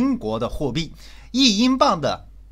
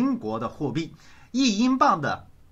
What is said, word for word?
中国的货币，一英镑的